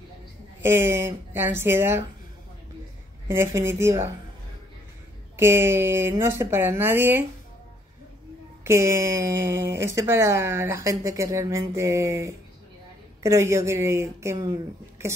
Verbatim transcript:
Eh, la ansiedad, en definitiva, que no esté para nadie, que esté para la gente que realmente creo yo que, que, que